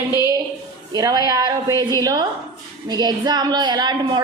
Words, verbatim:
అండి ఇరవై ఆరో పేజీలో మీకు ఎగ్జామ్లో ఎలాంటి